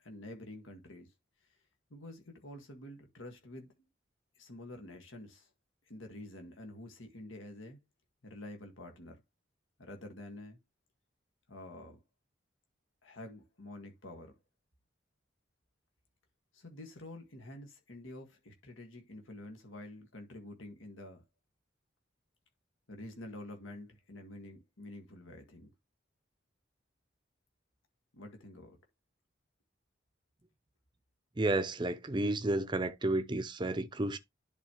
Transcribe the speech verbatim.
and neighboring countries, because it also builds trust with smaller nations in the region and who see India as a reliable partner rather than a uh, hegemonic power. So this role enhances India of strategic influence while contributing in the regional development in a meaning, meaningful way, I think. What do you think about? Yes, like regional connectivity is very crucial